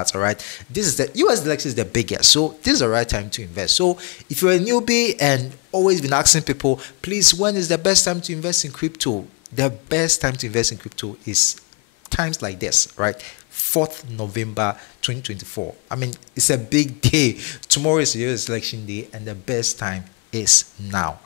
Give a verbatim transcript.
All right, this is the U S D L X is the biggest, so this is the right time to invest. So if you're a newbie and always been asking people, please, when is the best time to invest in crypto? The best time to invest in crypto is times like this, right? fourth November twenty twenty-four. I mean, it's a big day. Tomorrow is the U S election day, and the best time is now.